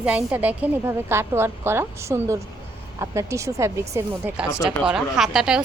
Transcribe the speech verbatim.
ডিজাইনটা দেখেন, এভাবে কাট ওয়ার্ক করা সুন্দর, আপনার টিস্যু ফ্যাব্রিক্সের মধ্যে কাজটা করা, হাতাটাও